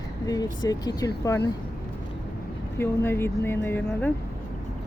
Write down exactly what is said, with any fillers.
Дивіться, які тюльпани. Піоновидні, мабуть, да?